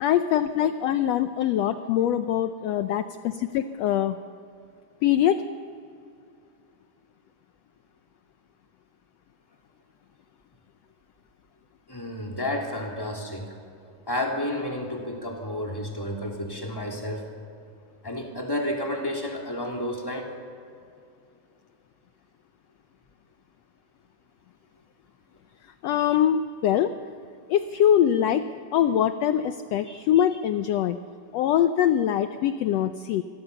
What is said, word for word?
I felt like I learned a lot more about uh, that specific uh, period. Mm, that's fantastic. I have been meaning to pick up more historical fiction myself. Any other recommendation along those lines? Um, well, if you like a wartime aspect, you might enjoy All the Light We Cannot See.